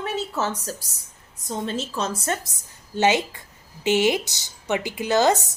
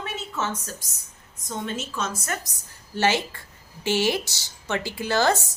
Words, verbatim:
many concepts, so many concepts like date, particulars,